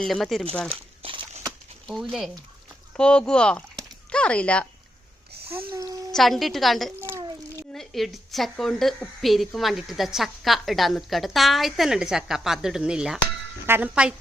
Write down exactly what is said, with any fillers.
കല്ലുമ്മ തിരുമ്പാണ്. പോവില്ലേ? പോകുവോ അറിയില്ല. ചണ്ടിട്ട് കണ്ട് ഇന്ന് ഇടിച്ചക്കൊണ്ട് ഉപ്പേരിക്കും വേണ്ടിട്ട് ചക്ക ഇടാൻ നിൽക്കട്ടെ. താഴെ തന്നെ ഉണ്ട് ചക്ക, അപ്പം അതിടുന്നില്ല കാരണം പൈ